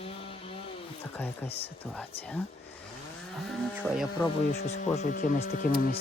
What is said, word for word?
Така якась ситуація. Але нічого, я пробую щось, ходжу якимись такими місцями.